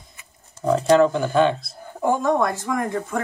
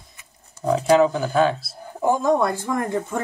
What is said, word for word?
Oh, I can't open the packs. Oh, no, I just wanted to put